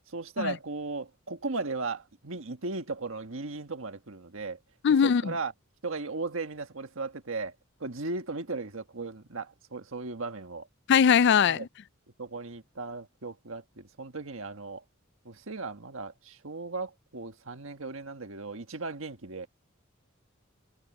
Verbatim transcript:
そうしたら、はい。こう、ここまでは、みいていいところのギリギリのところまで来るので、で、そうんうんうん。こから人が大勢みんなそこで座ってて、こうじーっと見てるわけですよ。こういうな、そう、そういう場面を。はいはいはい。で、そこに行った記憶があって、その時にあの、娘がまだ小学校さんねんかよねんなんだけど、一番元気で、